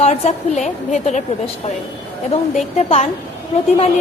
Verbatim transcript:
দরজা খুলে ভেতরে প্রবেশ করেন এবং দেখতে পান প্রতিমা